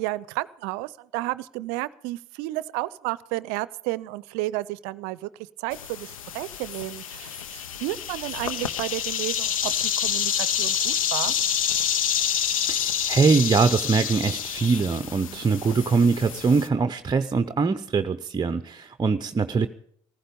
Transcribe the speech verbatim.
Ja, im Krankenhaus. Und da habe ich gemerkt, wie viel es ausmacht, wenn Ärztinnen und Pfleger sich dann mal wirklich Zeit für Gespräche nehmen. Spürt man denn eigentlich bei der Genesung, ob die Kommunikation gut war? Hey, ja, das merken echt viele. Und eine gute Kommunikation kann auch Stress und Angst reduzieren. Und natürlich